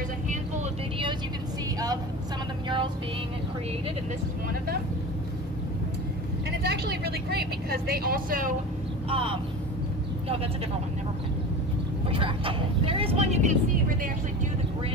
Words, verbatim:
There's a handful of videos you can see of some of the murals being created, and this is one of them. And it's actually really great because they also, um, no, that's a different one, never mind. There is one you can see where they actually do the grid